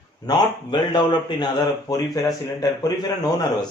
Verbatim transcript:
Not well developed in other porifera cylinder. Porifera no nervous.